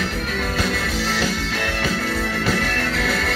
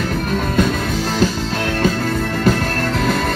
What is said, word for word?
(no speech)